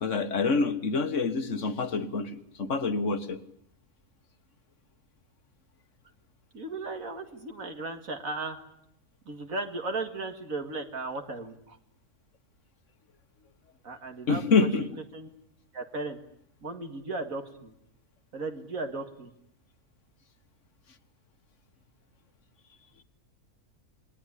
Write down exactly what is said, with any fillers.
Because I, I don't know, it doesn't exist in some parts of the country, some parts of the world sef. You'll be like, I want to see my grandchild. Uh, did the, grand, the other grandchildren be like, ah, what are we? Uh, and they now be questioning questioning their parents. Mommy, did you adopt me? Father, did you adopt me?